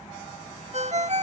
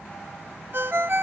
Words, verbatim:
(no speech)